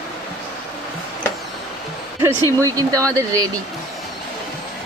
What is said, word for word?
সিমুই কিন্তু আমাদের রেডি।